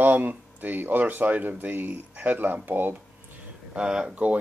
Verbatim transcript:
from the other side of the headlamp bulb uh, going